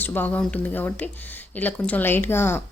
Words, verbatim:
బాగా ఉంటుంది కాబట్టి ఇలా కొంచెం లైట్గా